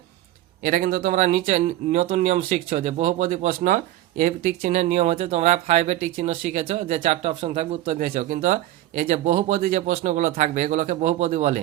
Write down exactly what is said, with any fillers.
এটা কিন্তু তোমরা নিচে নতুন নিয়ম শিখছো যে বহুপদী প্রশ্ন এই টিক চিহ্নের নিয়ম হচ্ছে তোমরা ফাইভে টিক চিহ্ন শিখেছো যে চারটে অপশন থাকবে উত্তর দিয়েছো, কিন্তু এই যে বহুপদী যে প্রশ্নগুলো থাকবে এগুলোকে বহুপদী বলে।